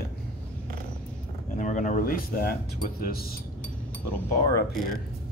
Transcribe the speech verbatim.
And then we're going to release that with this little bar up here.